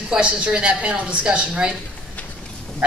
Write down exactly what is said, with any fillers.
Questions during that panel discussion, right?